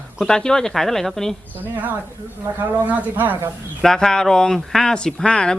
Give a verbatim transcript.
คุณตาคิดว่าจะขายเท่าไหร่ครับตัวนี้ตัวนี้ห้าราคารองห้าสิบห้าครับราคารองห้าสิบห้านะ